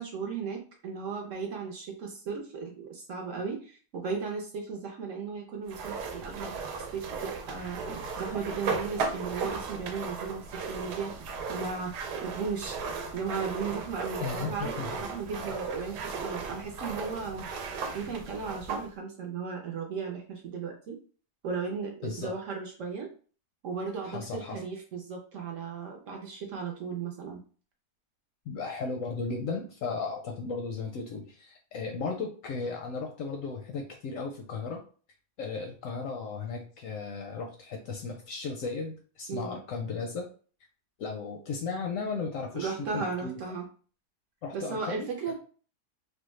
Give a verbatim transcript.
شعور هناك ان هو بعيد عن الشتاء الصرف الصعب قوي، وبعيد عن الصيف الزحمه، لانه هي كل المصايف في الاغلب الصيف بتبقى زحمه جدا، لان اسكندريه اصلا بيعملوا عندنا الصيف اللي هي جماعه مفهوش جماعه الدنيا زحمه قوي، هو فعلا زحمه جدا. وكمان انا بحس ان هو ممكن نتكلم على شهر خمسة اللي هو الربيع اللي احنا فيه دلوقتي، ولو ان الجو بالظبط. حر شويه، وبرضه اعتقد حصل حصل الخريف بالظبط على بعد الشتاء على طول مثلا. بقى حلو برضو جدا، فاعتقد برضو زي ما انت بتقولي. آه، برضو ك- انا رحت برضو حتت كتير قوي في القاهره. آه، القاهره هناك، آه، رحت حته اسمها في الشيخ زايد اسمها مم. اركان بلازا. لو تسمع عنها ولا ما تعرفوش، ممكن رحتها احكي لك. رحتها رحت بس هو اركان. الفكرة